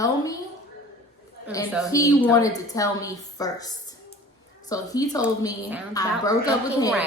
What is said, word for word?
tell me, and, and so he, he wanted to tell me first. So he told me I broke up with him.